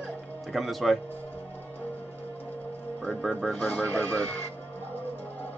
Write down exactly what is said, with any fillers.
They come this way. Bird, bird, bird, bird, bird, bird, bird.